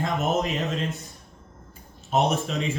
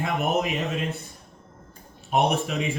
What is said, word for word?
have all the evidence, all the studies